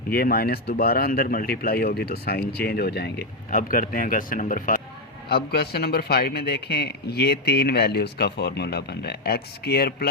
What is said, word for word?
ये माइनस दोबारा अंदर मल्टीप्लाई होगी तो साइन चेंज हो जाएंगे। अब करते हैं क्वेश्चन नंबर फाइव। अब क्वेश्चन नंबर फाइव में देखें, ये तीन वैल्यूज़ का फॉर्मूला बन रहा है, एक्स स्क्वायर प्लस